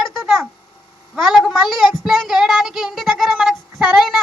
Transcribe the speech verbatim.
వాళ్ళకు మళ్ళీ ఎక్స్ప్లెయిన్ చేయడానికి ఇంటి దగ్గర మనకు సరైన